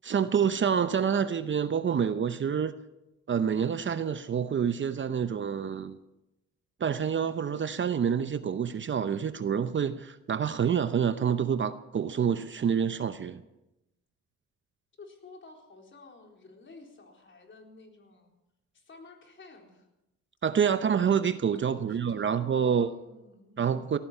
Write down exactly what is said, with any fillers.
像都像加拿大这边，包括美国，其实呃，每年到夏天的时候，会有一些在那种半山腰或者说在山里面的那些狗狗学校，有些主人会哪怕很远很远，他们都会把狗送过去去那边上学。这说的好像人类小孩的那种 summer camp 啊，对啊，他们还会给狗交朋友，然后然后会。